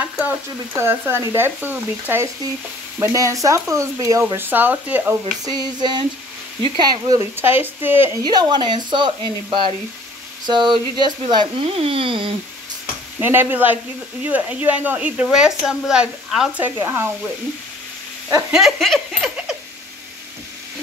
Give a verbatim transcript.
culture because, honey, that food be tasty, but then some foods be over salted, over seasoned. You can't really taste it, and you don't want to insult anybody, so you just be like, mmm. Then they be like, you you you ain't gonna eat the rest. I'm be like, I'll take it home with me.